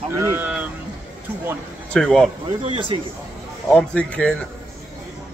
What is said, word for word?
How many? Um, two one. two one. Ronaldo, you're thinking? I'm thinking